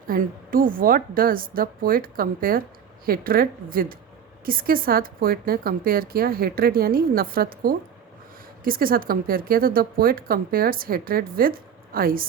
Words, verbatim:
And to what does the poet compare hatred with, किसके साथ poet ने compare किया हेट्रेड यानी नफ़रत को, किसके साथ कंपेयर किया? तो the poet compares hatred with ice,